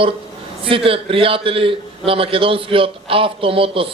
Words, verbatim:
Сите пријатели на македонскиот автомото